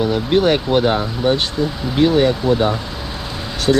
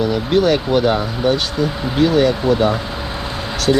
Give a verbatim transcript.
Біла як вода, бачите, біла як вода.